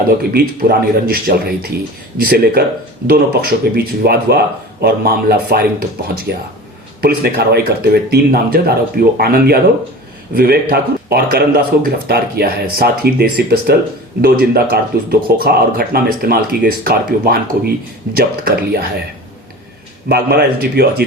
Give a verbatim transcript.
के बीच पुरानी रंजिश चल रही थी, जिसे लेकर दोनों पक्षों के बीच विवाद हुआ और मामला फायरिंग तक पहुंच गया। पुलिस ने कार्रवाई करते हुए तीन नामजद आरोपियों आनंद यादव, विवेक ठाकुर और करण दास को गिरफ्तार किया है। साथ ही देसी पिस्टल, दो जिंदा कारतूस, दो खोखा और घटना में इस्तेमाल की गई स्कॉर्पियो वाहन को भी जब्त कर लिया है। बागमारा एसडीपीओ अजीत